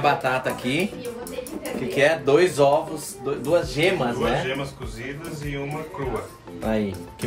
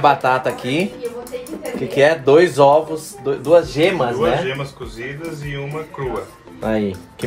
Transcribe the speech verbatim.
Batata aqui. O que, que é? Dois ovos, duas gemas, duas né? Duas gemas cozidas e uma crua. Aí.